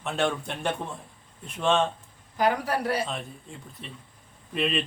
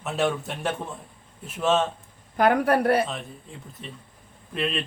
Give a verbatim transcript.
మళ్ళీ ఎవరు తండ్రి విశ్వ పరమ తండ్రి అది ఇప్పుడు ఇప్పుడు ఏం